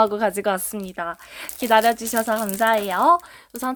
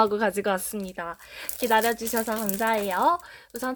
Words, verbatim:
하고 가지고 왔습니다. 기다려주셔서 감사해요. 우선